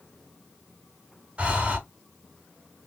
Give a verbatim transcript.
(no speech)